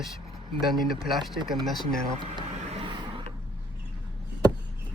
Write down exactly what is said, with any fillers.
Ben in de plastic en messen erop.